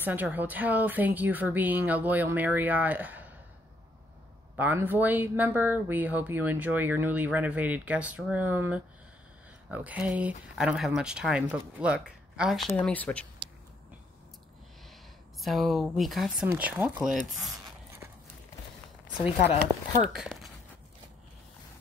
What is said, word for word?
Center Hotel, thank you for being a loyal Marriott Bonvoy member. We hope you enjoy your newly renovated guest room. Okay, I don't have much time, but look, actually, let me switch. So we got some chocolates. So we got a perk